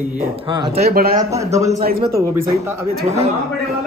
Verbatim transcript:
ये हाँ अच्छा ये बड़ा आया था डबल साइज में तो वो भी सही था। अब ये छोटा